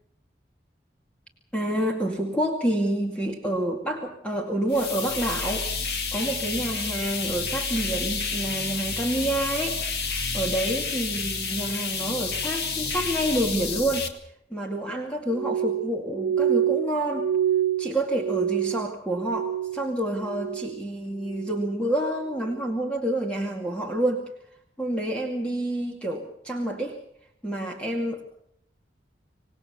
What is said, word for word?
À, ở Phú Quốc thì vì ở Bắc ờ, ở đúng rồi, ở Bắc đảo có một cái nhà hàng ở sát biển là nhà hàng Tamiya ấy. Ở đấy thì nhà hàng nó ở sát sát ngay bờ biển luôn, mà đồ ăn các thứ họ phục vụ các thứ cũng ngon. Chị có thể ở resort của họ, xong rồi họ chị dùng bữa ngắm hoàng hôn các thứ ở nhà hàng của họ luôn. Hôm đấy em đi kiểu trăng mật ấy, mà em